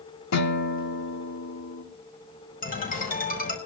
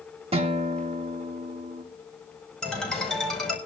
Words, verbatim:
(no speech)